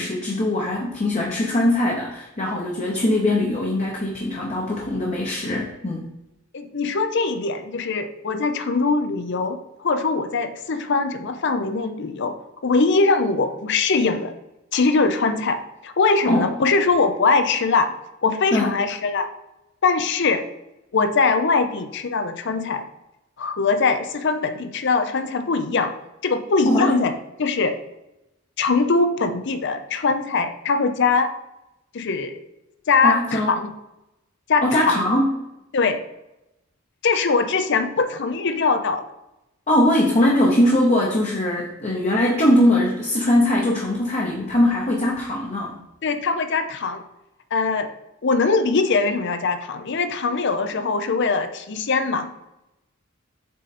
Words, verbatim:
食之都，我还挺喜欢吃川菜的，然后我就觉得去那边旅游应该可以品尝到不同的美食。嗯。诶，你说这一点，就是我在成都旅游，或者说我在四川整个范围内旅游，唯一让我不适应的，其实就是川菜。为什么呢？不哦。是说我不爱吃辣，我非常爱嗯。吃辣，但是我在外地吃到的川菜和在四川本地吃到的川菜不一样。这个不一样哦。在就是成都本地的川菜，它会加就是加花椒。糖，加哦，加糖，糖。对，这是我之前不曾预料到的。哦，我也从来没有听说过，就是呃，原来正宗的四川菜，就成都菜里，他们还会加糖呢。对，它会加糖。呃，我能理解为什么要加糖，因为糖有的时候是为了提鲜嘛。